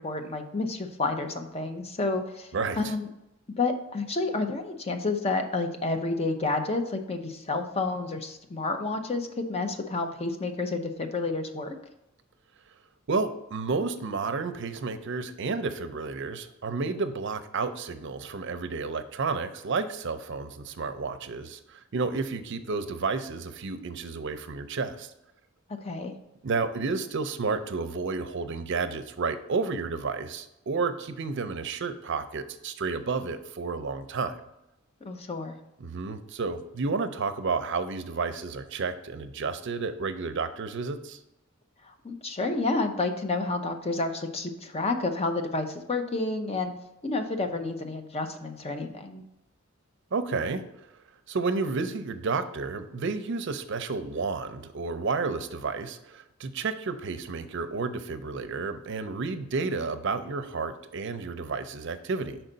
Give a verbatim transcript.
airport and like miss your flight or something. So, Right. um, but actually, are there any chances that like everyday gadgets, like maybe cell phones or smartwatches, could mess with how pacemakers or defibrillators work? Well, most modern pacemakers and defibrillators are made to block out signals from everyday electronics like cell phones and smartwatches, you know, if you keep those devices a few inches away from your chest. Okay. Now, it is still smart to avoid holding gadgets right over your device or keeping them in a shirt pocket straight above it for a long time. Oh, sure. hmm So, do you want to talk about how these devices are checked and adjusted at regular doctor's visits? Sure, yeah. I'd like to know how doctors actually keep track of how the device is working and, you know, if it ever needs any adjustments or anything. Okay. So when you visit your doctor, they use a special wand or wireless device to check your pacemaker or defibrillator and read data about your heart and your device's activity.